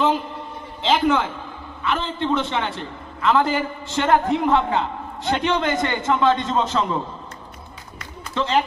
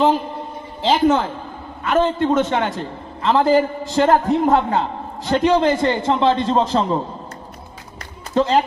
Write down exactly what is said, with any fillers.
এবং এক নয় আরো একটি পুরস্কার আছে, আমাদের সেরা থিম ভাবনা, সেটিও পেয়েছে চম্পাহাটি যুবক সংঘ। তো